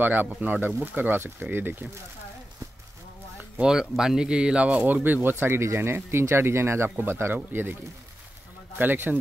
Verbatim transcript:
और आप अपना ऑर्डर बुक करवा सकते हो। ये देखिए, और बांधने के अलावा और भी बहुत सारी डिज़ाइन है, तीन चार डिज़ाइन आज आपको बता रहा हूँ। ये देखिए कलेक्शन